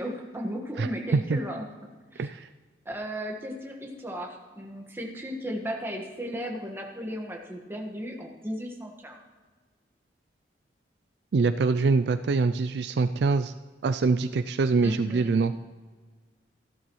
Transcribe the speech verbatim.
Ah non, pour mais quelques-uns. Euh, question histoire. Hum, Sais-tu quelle bataille célèbre Napoléon a-t-il perdue en dix-huit cent quinze? Il a perdu une bataille en dix-huit cent quinze. Ah, ça me dit quelque chose, mais j'ai oublié le nom.